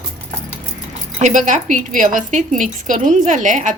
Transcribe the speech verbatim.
हे बघा पीठ व्यवस्थित मिक्स करून झालंय.